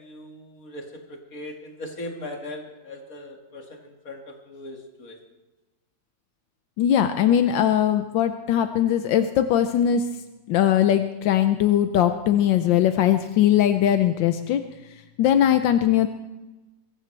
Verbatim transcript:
you reciprocate in the same manner as the person in front of you is doing. Yeah, I mean, uh, what happens is if the person is uh, like trying to talk to me as well, if I feel like they are interested, then I continue